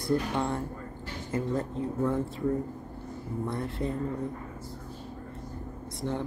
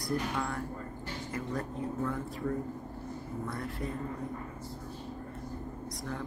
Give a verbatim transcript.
sit by and let you run through my family. It's not